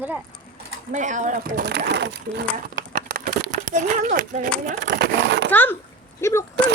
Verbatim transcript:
ก็ได้ไม่เอาละปูจะเอาทิ้งนะเดี๋ยวนี้ทั้งหมดไปเลยนะส้มรีบลุกขึ้น